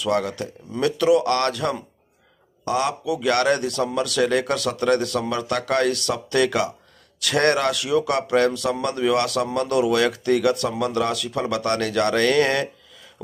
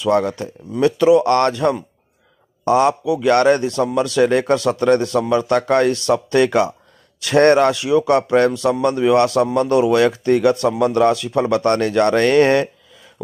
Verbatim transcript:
स्वागत है मित्रों। आज हम आपको ग्यारह दिसंबर से लेकर सत्रह दिसंबर तक का इस हफ्ते का छह राशियों का प्रेम संबंध, विवाह संबंध और व्यक्तिगत संबंध राशिफल बताने जा रहे हैं।